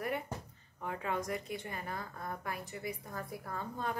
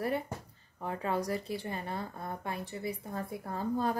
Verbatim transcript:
है और ट्राउज़र के जो है ना पाइंचों पे इस तरह से काम हुआ हुआ